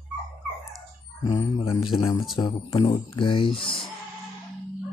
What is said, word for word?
Hmm, maraming salamat sa panood guys.